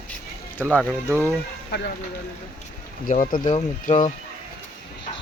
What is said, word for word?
ચલો આગળ વધુ જવા તો દો મિત્રો.